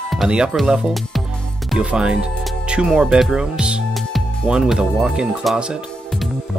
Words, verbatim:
On the upper level, you'll find two more bedrooms, one with a walk-in closet,